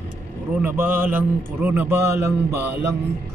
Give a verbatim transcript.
Corona balang, corona balang, balang.